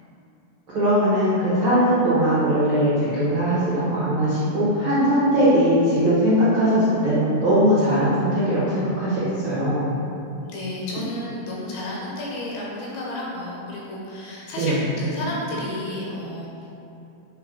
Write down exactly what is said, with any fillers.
그러면은 그 사 년 동안 원래 이제 교사하시다가 안 하시고 한 선택이 지금 생각하셨을 때는 너무 잘한 선택이라고 생각하시겠어요? 네. 저는 너무 잘한 선택이라고 생각을 하고요. 그리고 사실 네. 모든 사람들이 어